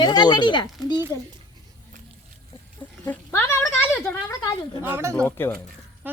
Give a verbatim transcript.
block ചെയ്താണ്